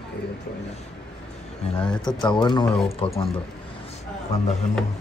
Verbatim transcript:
Mira, esto está bueno para cuando, cuando hacemos